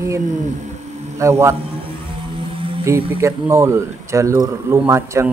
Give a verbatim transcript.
ingin lewat di Piket nol jalur Lumajang